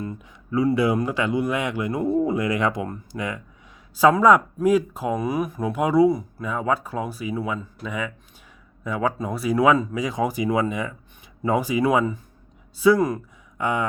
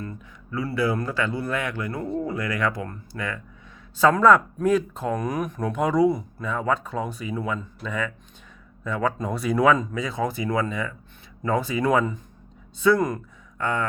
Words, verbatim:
รุ่นเดิมตั้งแต่รุ่นแรกเลยนู้นเลยนะครับผมนะสำหรับมีดของหลวงพ่อรุ่งนะวัดคลองศรีนวลนะฮะนะวัดหนองศรีนวลไม่ใช่คลองศรีนวลนะฮะหนองศรีนวลซึ่ง